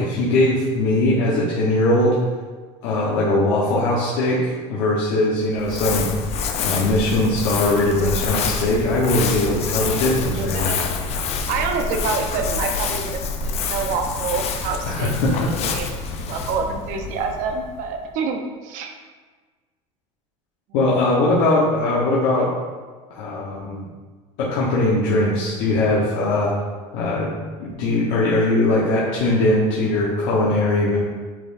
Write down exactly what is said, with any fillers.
If you gave me as a ten-year-old, uh, like a Waffle House steak versus, you know, some uh, Michelin star rated restaurant steak, I wouldn't be able to tell the difference right now. I honestly probably couldn't. I probably just eat a Waffle House steak level of enthusiasm, but. Well, uh, what about uh, what about um, accompanying drinks? Do you have uh, uh, do you are you, are you like that tuned in to your culinary